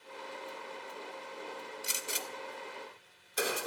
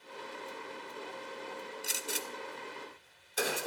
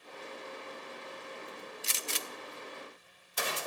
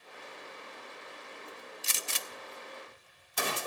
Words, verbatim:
(no speech)